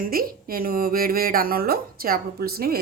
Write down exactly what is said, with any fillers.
నేను వేడి వేడి అన్నంలో చేపల పులుసుని